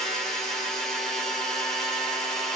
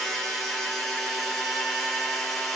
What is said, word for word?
(no speech)